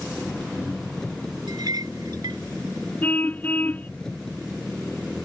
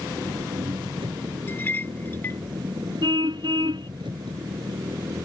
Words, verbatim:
(no speech)